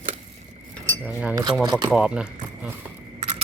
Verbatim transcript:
งานนี้ต้องมาประกอบนะ